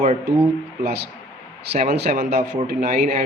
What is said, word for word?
over two plus seven seven the forty-nine and